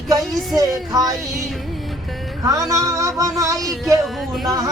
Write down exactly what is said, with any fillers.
कैसे खाई खाना बनाई केहू ना